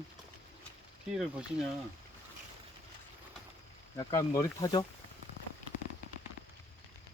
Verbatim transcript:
피를 보시면 약간 머리 타죠?